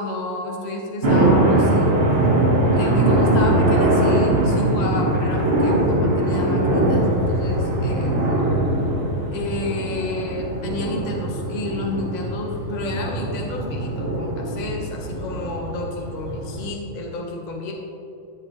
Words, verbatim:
Cuando estoy estresada o así, eh, y cuando estaba pequeña sí, sí jugaba, pero era porque mi papá tenía maquinitas, entonces eh, eh, tenía Nintendos y los Nintendos, pero eran Nintendos viejitos, con cassettes, así como Donkey Kong viejito, el Donkey Kong viejo.